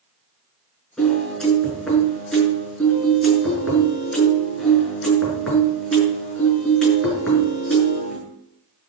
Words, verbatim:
(no speech)